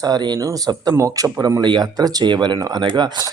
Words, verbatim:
సారేను సప్త మోక్షపురముల యాత్ర చేయవలను అనగా